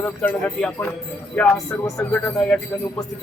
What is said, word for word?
मदत करण्यासाठी आपण या सर्व संघटना या ठिकाणी उपस्थित